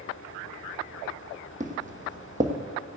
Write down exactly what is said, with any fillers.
(no speech)